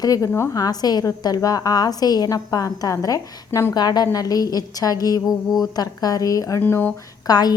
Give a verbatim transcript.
ಎಲ್ರಿಗೂ ಆಸೆ ಇರುತ್ತಲ್ವ. ಆ ಆಸೆ ಏನಪ್ಪ ಅಂತ ಅಂದರೆ ನಮ್ಮ ಗಾರ್ಡನ್ನಲ್ಲಿ ಹೆಚ್ಚಾಗಿ ಹೂವು, ತರಕಾರಿ, ಹಣ್ಣು, ಕಾಯಿ